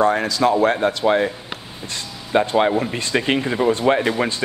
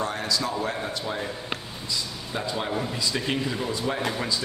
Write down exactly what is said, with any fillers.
dry and it's not wet, that's why it's that's why it wouldn't be sticking, because if it was wet it wouldn't stick.